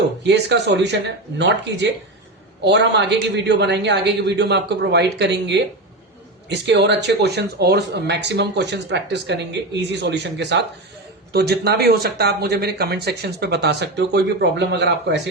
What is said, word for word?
तो ये इसका सॉल्यूशन है, नोट कीजिए। और हम आगे की वीडियो बनाएंगे, आगे की वीडियो में आपको प्रोवाइड करेंगे इसके और अच्छे क्वेश्चंस और मैक्सिमम क्वेश्चंस प्रैक्टिस करेंगे इजी सॉल्यूशन के साथ। तो जितना भी हो सकता है आप मुझे मेरे कमेंट सेक्शंस पे बता सकते हो। कोई भी प्रॉब्लम अगर आपको ऐसी